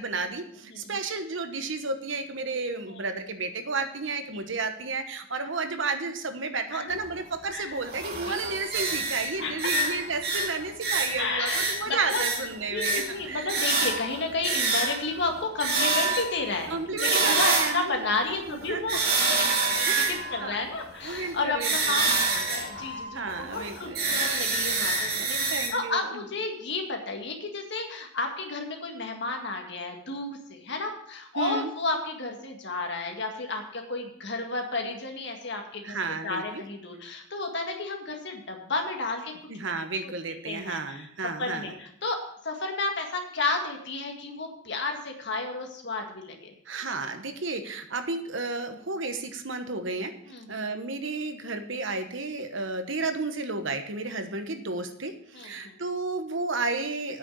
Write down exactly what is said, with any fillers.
बना दी। स्पेशल जो डिशेज़ होती हैं, एक मेरे ब्रदर के बेटे को आती हैं, एक मुझे आती हैं, और वो जब आज सब में बैठा होता है ना, बड़े फ़क्र से बोलता है कि बुआ ने मेरे से ही सीखा है, ये ये रेसिपी मैंने सिखाई है बुआ को, तो मज़ा आता है सुनने में। मतलब देखिए, कहीं न कहीं इनडायरेक्टली वो आपको कॉम्प्लीमेंट ही दे रहा है, कॉम्प्लीमेंट लेकिन वो अच्छा बना रही है तभी वो एप्रिशिएट कर रहा है ना, और अपना काम कर रहा है। जी, जी, जी, हाँ, बहुत बिल्कुल। खूबसूरत लगी ये बातें सुन। तो थैंक अब यू। मुझे ये बताइए कि जैसे आपके घर में कोई मेहमान आ गया है दूर से, है ना? और हुँ, वो आपके घर से जा रहा है, या फिर आपका कोई घर व परिजन ही ऐसे आपके घर से हाँ, जा रहे हैं बिल्कुल। कहीं दूर। तो होता है ना कि हम घर से डब्बा में डाल के कुछ हाँ, गिफ्ट बिल्कुल देते देते हैं। हैं हाँ, हाँ, सफर में। हाँ। तो सफर में आप ऐसा क्या देती हैं कि वो प्यार से खाए और वो स्वाद भी लगे? हाँ, देखिए अभी अ, हो गए सिक्स मंथ हो गए हैं। हुँ, हुँ, अ, मेरे घर पे आए थे, अ, देहरादून से लोग आए थे, मेरे हस्बैंड के दोस्त थे। हुँ, हुँ। तो वो आए